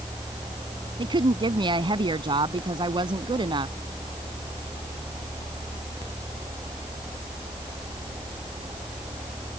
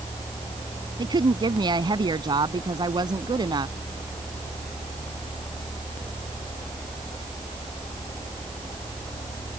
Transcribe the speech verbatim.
They couldn't give me a heavier job because I wasn't good enough.